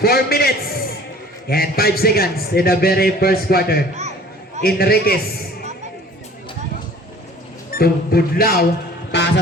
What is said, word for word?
four minutes and five seconds in the very first quarter. Enriquez to Budlao, pasa